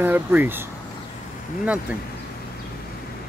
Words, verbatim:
Had a breeze. Nothing.